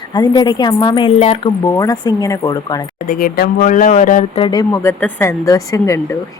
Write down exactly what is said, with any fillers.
അതിൻ്റെ ഇടയ്ക്ക് അമ്മാമ്മ എല്ലാവർക്കും ബോണസ് ഇങ്ങനെ കൊടുക്കുകയാണ്. അത് കിട്ടുമ്പോഴുള്ള ഓരോരുത്തരുടെയും മുഖത്തെ സന്തോഷം കണ്ടു.